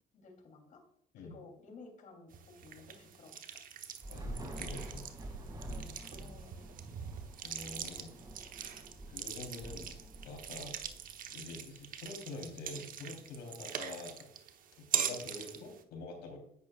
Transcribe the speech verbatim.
늘 도망가? 음. 그거 리메이크한 곡이 있는데 좋더라고. 그거는 아까 이제 프로트를 이제 프로트를 하다가 내가 배우고 넘어갔다고